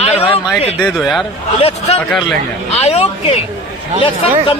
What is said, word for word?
अंदर भाई माइक दे दो यार, पकड़ लेंगे आयोग के इलेक्शन